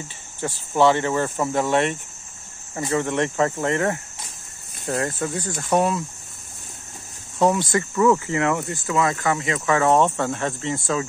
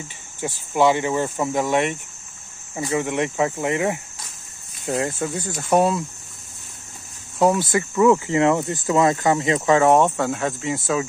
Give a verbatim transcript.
just floated away from the lake. I'm gonna go to the lake park later. Okay, so this is a home homesick brook. You know, this is the one I come here quite often. Has been so